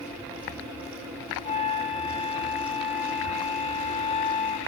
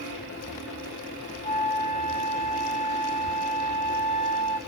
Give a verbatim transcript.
(no speech)